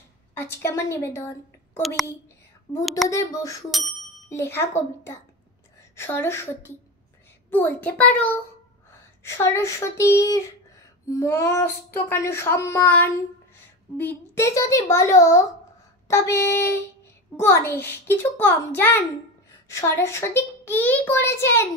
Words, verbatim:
আজকে আমার নিবেদন কবি বুদ্ধদেব বসু লেখা কবিতা সরস্বতী। বলতে পারো সরস্বতীর মস্ত কানে সম্মান, বিদ্যে যদি বলো তবে গণেশ কিছু কম জান। সরস্বতী কি করেছেন